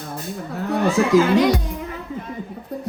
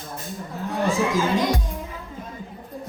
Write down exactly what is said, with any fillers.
อ๋อนี่มันอ้าวสติงได้เลยนะคะขอบคุณ